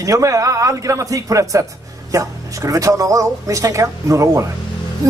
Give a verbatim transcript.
Jo med all grammatik på rätt sätt. Ja, skulle vi ta några år, misstänker jag? Några år?